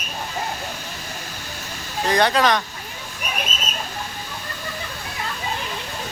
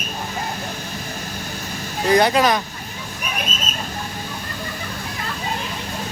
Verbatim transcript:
ಈಗ ಯಾಕಣ್ಣ